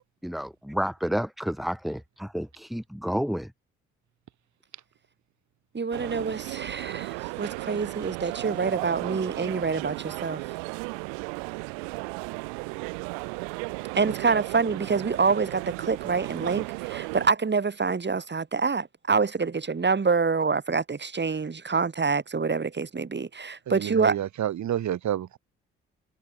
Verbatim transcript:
you know, wrap it up because I can I can keep going. You want to know what's what's crazy is that you're right about me and you're right about yourself. And it's kind of funny because we always got the click, right, and link, but I could never find you outside the app. I always forget to get your number, or I forgot to exchange contacts, or whatever the case may be. But you, you know are, he a, you know he a Capricorn.